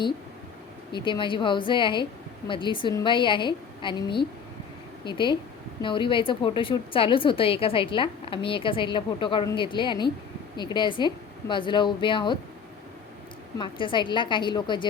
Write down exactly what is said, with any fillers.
इथे माझी भाऊजाई आहे, मधली सुनबाई आहे आणि मी. इथे नवरीबाईचं फोटोशूट चालूच होतं एका साईडला. आम्ही एका साईडला फोटो काढून घेतले आणि इकडे असे बाजूला उभे आहोत. मागच्या साईडला काही लोक जे